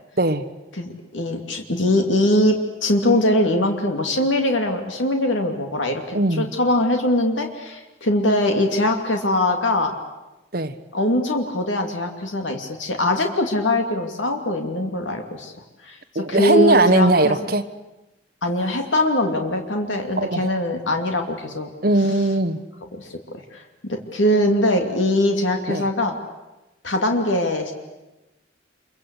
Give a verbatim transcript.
네. 그, 이, 주- 이, 이 진통제를 이만큼 뭐 십 밀리그램, 십 밀리그램을 먹어라. 이렇게 처- 음. 처방을 해줬는데, 근데 이 제약회사가 네. 엄청 거대한 제약회사가 있어요. 지- 아직도 제가 알기로 싸우고 있는 걸로 알고 있어요. 그래서 했냐, 그 안 했냐, 제약회사, 이렇게? 아니요, 했다는 건 명백한데, 근데 어. 걔는 아니라고 계속 음. 하고 있을 거예요. 근데, 근데 이 네. 제약회사가 다단계